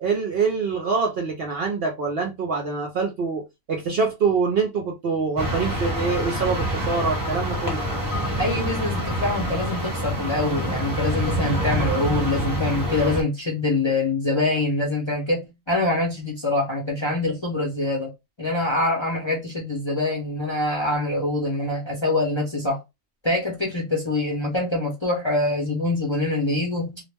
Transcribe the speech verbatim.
ايه ال- إيه الغلط اللي كان عندك، ولا انتوا بعد ما قفلتوا اكتشفتوا ان انتوا كنتوا غلطانين في ايه؟ ايه سبب الخساره؟ الكلام ده كله. اي بيزنس بتفتحه انت لازم تخسر في الاول، يعني انت لازم مثلا تعمل عروض، لازم تعمل كده، لازم تشد ال- الزباين، لازم تعمل كده. انا ما عملتش دي بصراحه، انا ما كانش عندي الخبره الزياده ان انا اعرف اعمل حاجات تشد الزباين، ان انا اعمل عروض، ان انا اسوق لنفسي صح. فهي كانت فكره تسويق، المكان كان مفتوح، آه، زبون زبونين اللي يجوا.